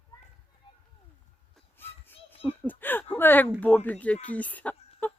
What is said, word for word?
Вона як бобік якийсь.